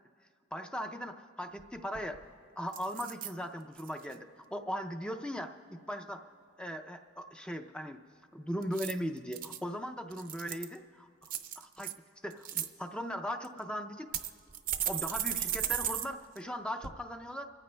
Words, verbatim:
Başta hak eden hak ettiği parayı a- almadığı için zaten bu duruma geldi. O, o hani diyorsun ya ilk başta e, e, şey hani durum böyle miydi diye. O zaman da durum böyleydi. Ha, işte patronlar daha çok kazandığı için o daha büyük şirketleri kurdular ve şu an daha çok kazanıyorlar.